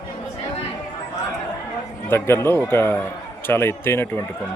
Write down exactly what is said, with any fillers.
దగ్గరలో ఒక చాలా ఎత్తైనటువంటి కొండ.